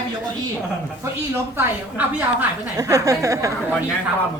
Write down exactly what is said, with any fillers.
พี่ยกเก้าอี้เก้าอี้ล้มใส่อ้าวพี่ยาวหายไปไหนคะวันนี้ครับ